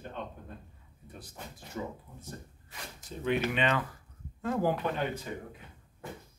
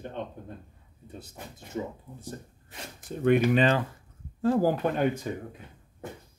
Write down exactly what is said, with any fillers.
it up and then it does start to drop. What is it? Is it reading now? Oh, one point oh two, okay.